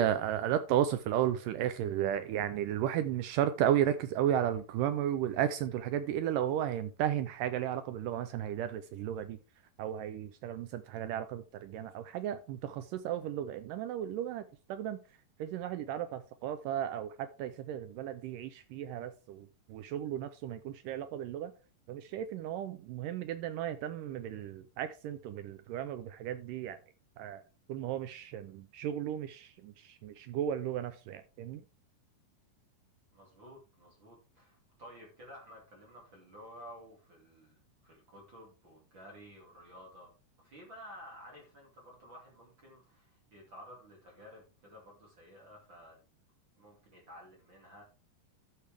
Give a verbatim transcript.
أداة تواصل في الأول وفي الآخر. يعني الواحد مش شرط أوي يركز أوي على الجرامر والأكسنت والحاجات دي، إلا لو هو هيمتهن حاجة ليها علاقة باللغة، مثلا هيدرس اللغة دي، أو هيشتغل مثلا في حاجة ليها علاقة بالترجمة، أو حاجة متخصصة أوي في اللغة. إنما لو اللغة هتستخدم بحيث إن الواحد يتعرف على الثقافة، أو حتى يسافر البلد دي يعيش فيها بس، و- وشغله نفسه ما يكونش ليه علاقة باللغة، فمش شايف إن هو مهم جدا إن هو يهتم بالأكسنت وبالجرامر وبالحاجات دي يعني. آه، طول ما هو مش شغله مش مش مش جوه اللغة نفسه، يعني فاهمني؟ مظبوط مظبوط. طيب كده احنا اتكلمنا في اللغة وفي ال... في الكتب والجري والرياضة. في بقى عارف انت برضو الواحد ممكن يتعرض لتجارب كده برضو سيئة، فممكن يتعلم منها.